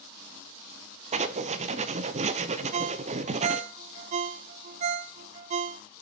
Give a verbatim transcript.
(no speech)